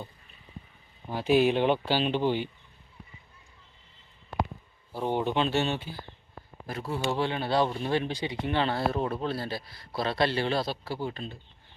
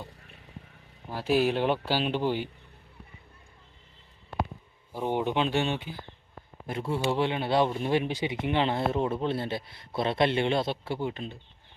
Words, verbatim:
ആ തേയിലകളൊക്കെ അങ്ങോട്ട് പോയി. റോഡ് പണിത് നോക്കി ഒരു ഗുഹ പോലെയാണ്. അത് അവിടുന്ന് വരുമ്പോൾ ശരിക്കും കാണാം റോഡ് പൊളിഞ്ഞതിൻ്റെ കുറേ കല്ലുകൾ അതൊക്കെ പോയിട്ടുണ്ട്.